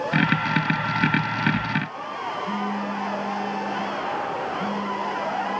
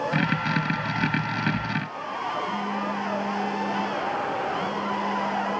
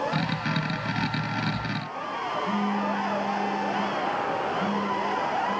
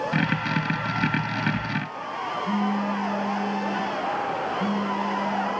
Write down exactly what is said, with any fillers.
(no speech)